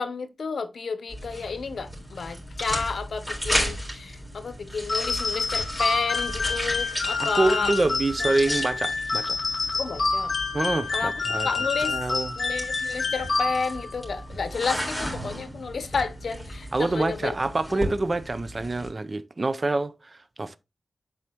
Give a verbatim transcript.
Kamu itu hobi-hobi kayak ini nggak? Baca, apa bikin apa bikin nulis-nulis cerpen gitu? Apa? Aku lebih sering baca, baca. Aku baca. Hmm, Kalau aku baca. suka nulis, nulis, nulis cerpen gitu, nggak nggak jelas gitu. Pokoknya aku nulis aja. Aku tuh Namanya baca, buat apapun itu aku baca. Misalnya lagi novel, novel